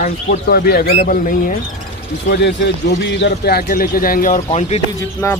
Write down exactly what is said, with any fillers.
transport तो अभी available नहीं है, इस वजह से जो भी इधर पे आके लेके जाएंगे और क्वांटिटी जितना